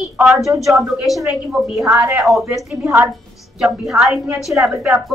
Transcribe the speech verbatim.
और जो job location रहेगी वो बिहार है। ऑब्वियसली बिहार, जब बिहार इतनी अच्छी लेवल पे आपको